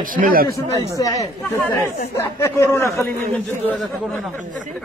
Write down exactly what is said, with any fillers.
بسم الله. كورونا خليني من جد هذا كورونا.